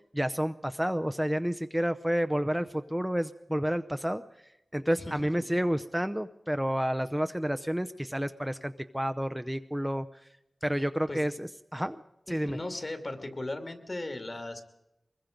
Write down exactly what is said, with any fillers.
ya son pasado, o sea, ya ni siquiera fue Volver al Futuro, es volver al pasado. Entonces, a mí me sigue gustando, pero a las nuevas generaciones quizá les parezca anticuado, ridículo, pero yo creo que Pues es, es- ajá, sí, dime. no sé, particularmente las